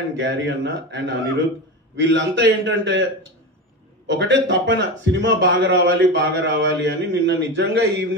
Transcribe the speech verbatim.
And Gary అన్న and Anirudh వీళ్ళంతా ఏంటంటే ఒకటే తపన సినిమా బాగా రావాలి బాగా రావాలి అని. నిన్న నిజంగా ఈవినింగ్